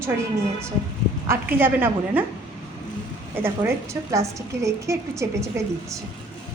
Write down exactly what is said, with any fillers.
ছড়িয়ে নিয়েছো, আটকে যাবে না বলে না? এ দেখো একটু প্লাস্টিকে রেখে একটু চেপে চেপে দিচ্ছে।